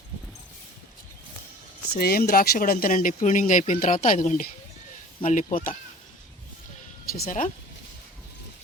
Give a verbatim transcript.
Same ద్రాక్ష కూడా అంతేనండి. ప్రూనింగ్ అయిపోయిన తర్వాత అదిగోండి మళ్ళీ పోతా చూసారా.